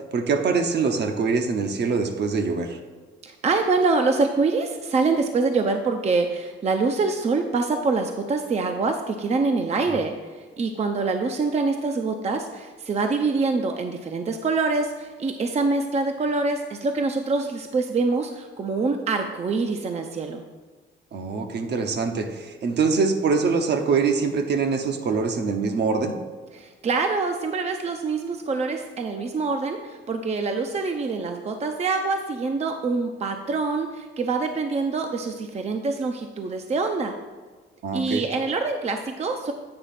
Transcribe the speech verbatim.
¿Por qué aparecen los arcoíris en el cielo después de llover? Ah, bueno, los arcoíris salen después de llover porque la luz del sol pasa por las gotas de aguas que quedan en el aire. Y cuando la luz entra en estas gotas, se va dividiendo en diferentes colores y esa mezcla de colores es lo que nosotros después vemos como un arcoíris en el cielo. Oh, qué interesante. Entonces, ¿por eso los arcoíris siempre tienen esos colores en el mismo orden? Claro, siempre ves los mismos colores en el mismo orden porque la luz se divide en las gotas de agua siguiendo un patrón que va dependiendo de sus diferentes longitudes de onda. Ah, ok. Y en el orden clásico